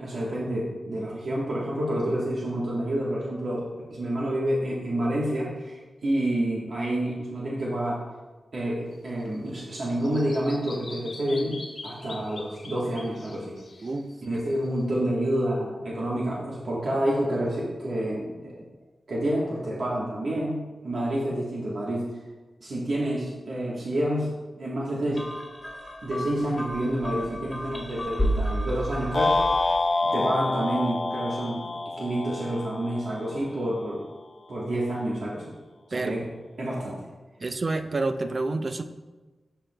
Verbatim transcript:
Eso depende de la región, por ejemplo, pero tú recibes un montón de ayuda. Por ejemplo, pues mi hermano vive en, en Valencia y ahí pues, no tiene que pagar eh, eh, o sea, ningún medicamento que te receten hasta los doce años, algo así. Y recibe un montón de ayuda económica. Pues por cada hijo que, reci- que, que tienes, pues te pagan también. En Madrid es distinto. En Madrid, si tienes, eh, si llevas en más de seis, de seis años viviendo en Madrid, si tienes menos de treinta años, de dos años, te pagan también, creo que son quinientos euros al mes, algo así, por, por diez años, algo así. O sea Pero que es bastante. eso es, pero te pregunto, eso